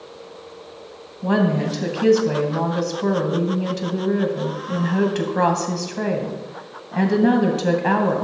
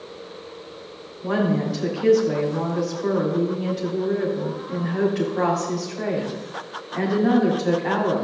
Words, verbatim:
One man took his way along a spur leading into the river, in hope to cross his trail, and another took our